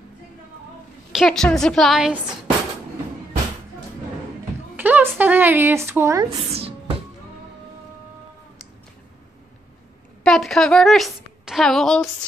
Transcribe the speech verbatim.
Kitchen supplies. Closer than I've used once. Bed covers, towels.